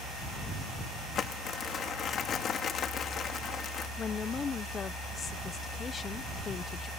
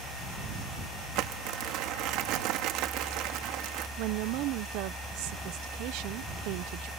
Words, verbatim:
When the moment of sophistication came to Japan,